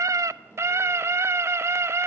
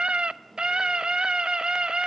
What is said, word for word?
(no speech)